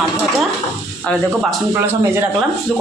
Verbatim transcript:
ভাত ভাজা। আর দেখো বাসনগুলো সব মেজে রাখলাম, শুধু